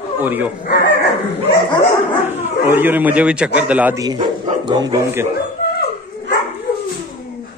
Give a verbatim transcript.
Oreo Oreo ने मुझे भी चक्कर दिला दिए घूम घूम के।